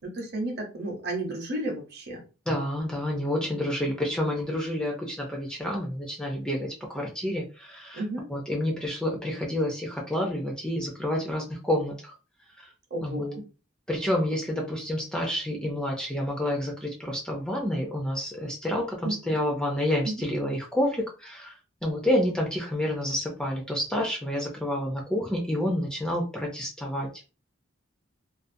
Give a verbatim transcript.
Ну, то есть они так, ну, они дружили вообще? Да, да, они очень дружили. Причем они дружили обычно по вечерам, они начинали бегать по квартире. Мгм. Вот, и мне пришло приходилось их отлавливать и закрывать в разных комнатах. Вот. Ого. Причем, если, допустим, старший и младший, я могла их закрыть просто в ванной. У нас, э, стиралка там Мгм. стояла в ванной, я им Мгм. стелила их коврик, вот, и они там тихо, мирно засыпали. То старшего я закрывала на кухне, и он начинал протестовать.